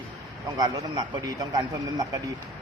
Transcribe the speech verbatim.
ต้องการลดน้ำหนักก็ดีต้องการเพิ่มน้ำหนักก็ดี